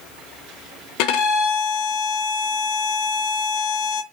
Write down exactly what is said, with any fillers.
(no speech)